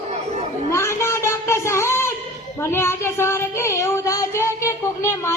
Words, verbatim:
ના ના ડોક્ટર સાહેબ, મને આજે સવારે એવું થાય છે કે કોકને